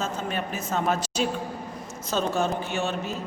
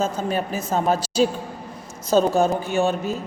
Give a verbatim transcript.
साथ मैं अपने सामाजिक सरोकारों की ओर भी